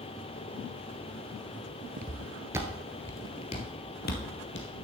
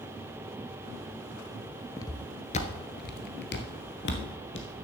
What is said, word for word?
(no speech)